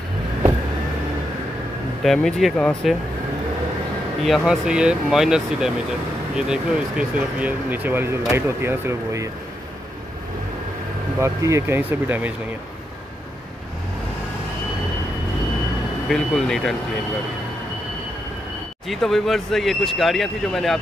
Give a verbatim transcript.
Damage ये कहाँ से, यहाँ से ये माइनर सी डैमेज है। ये देखो इसके सिर्फ ये नीचे वाली जो लाइट होती है ना सिर्फ वही है, बाकी ये कहीं से भी डैमेज नहीं है। बिल्कुल नीट एंड क्लीन गाड़ी है जी। तो व्यूअर्स ये कुछ गाड़ियाँ थी जो मैंने आप